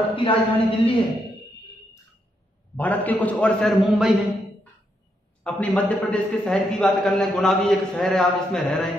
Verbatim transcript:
भारत की राजधानी दिल्ली है, भारत के कुछ और शहर मुंबई है। अपने मध्य प्रदेश के शहर की बात कर लें, गुना भी एक शहर है, आप इसमें रह रहे हैं।